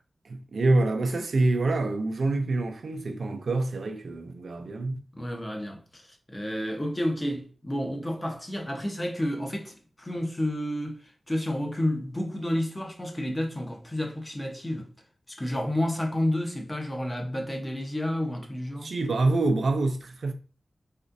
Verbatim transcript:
Et voilà, bah ça c'est voilà, où Jean-Luc Mélenchon, c'est pas encore, c'est vrai que on verra bien. Ouais, on verra bien. Euh, ok, ok. Bon, on peut repartir. Après, c'est vrai que, en fait, plus on se. Tu vois, si on recule beaucoup dans l'histoire, je pense que les dates sont encore plus approximatives. Parce que, genre, moins cinquante-deux, c'est pas genre la bataille d'Alésia ou un truc du genre. Si, bravo, bravo, c'est très très